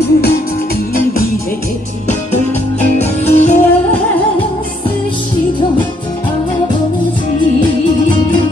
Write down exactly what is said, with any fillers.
(no speech)